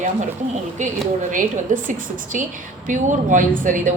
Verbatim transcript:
இருக்கும். உங்களுக்கு இதோட ரேட் வந்து சிக்ஸ் சிக்ஸ்டி பியூர் வாயில் சார். இதை